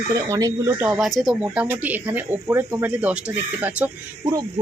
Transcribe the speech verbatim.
করে অনেকগুলো টব আছে। তো মোটামুটি এখানে ওপরে তোমরা যে দশটা দেখতে পাচ্ছ পুরো